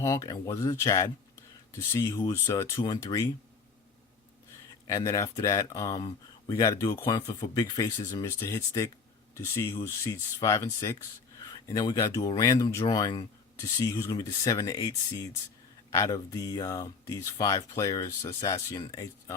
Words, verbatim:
Honk and What is a Chad to see who's uh, two and three. And then after that, um, we got to do a coin flip for Big Faces and Mister Hitstick to see who's seeds five and six. And then we got to do a random drawing to see who's going to be the seven to eight seeds out of the uh, these five players, Assassin, eight, uh,